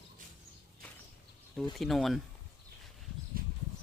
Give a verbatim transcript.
ดูที่นอน